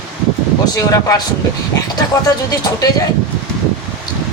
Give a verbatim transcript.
বসে ওরা পাঠ শুনবে। একটা কথা যদি ছুটে যায়